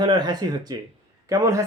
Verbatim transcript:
হাসি হচ্ছে, কেমন হাসি